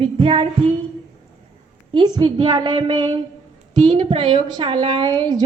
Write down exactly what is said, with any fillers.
विद्यार्थी इस विद्यालय में तीन प्रयोगशालाएं